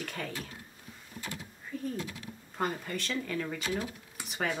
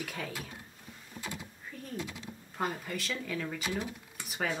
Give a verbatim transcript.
Okay. Primer Potion in original. Swear